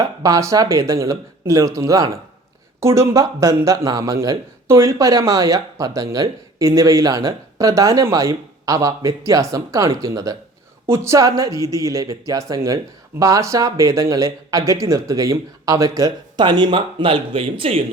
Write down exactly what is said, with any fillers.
ഭാഷാഭേദങ്ങളും നിലനിർത്തുന്നതാണ്. കുടുംബ ബന്ധനാമങ്ങൾ, തൊഴിൽപരമായ പദങ്ങൾ എന്നിവയിലാണ് പ്രധാനമായും അവ വ്യത്യാസം കാണിക്കുന്നത്. ഉച്ചാരണ രീതിയിലെ വ്യത്യാസങ്ങൾ ഭാഷാഭേദങ്ങളെ അകറ്റി നിർത്തുകയും അവയ്ക്ക് തനിമ നൽകുകയും ചെയ്യുന്നു.